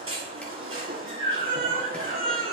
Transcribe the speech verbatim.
(no speech)